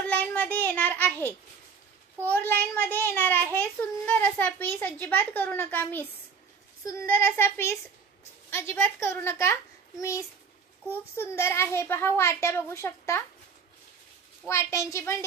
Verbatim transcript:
Four line मध्ये येणार आहे, फोर लाईन मध्ये येणार आहे। सुंदर असा पीस, अजिबात करू नका मिस, सुंदर असा पीस, अजिबात करू नका मिस। खूप सुंदर आहे पहा, वाट्या बघू शकता, वाट्यांची पण